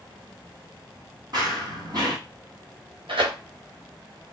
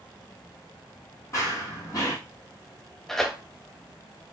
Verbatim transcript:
(no speech)